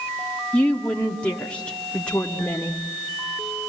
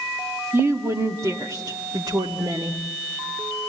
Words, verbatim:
"You wouldn't darst," retorted Many.